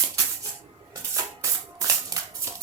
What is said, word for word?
(no speech)